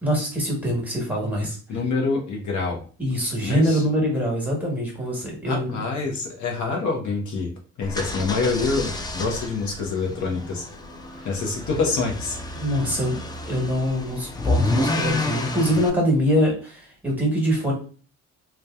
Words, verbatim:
Nossa, esqueci o termo que se fala, mas Número e grau. isso, Não é gênero, isso? número e grau, exatamente com você. Eu, Rapaz, é raro alguém que pensa assim. A maioria gosta de músicas eletrônicas nessas situações. nossa, eu, eu não, não suporto música eletrônica. Inclusive na academia eu tenho que ir de fone.